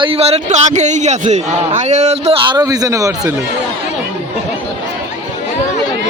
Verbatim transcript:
এইবার একটু আগেই গেছে, আগে তো আরো পিছনে পড়ছিল।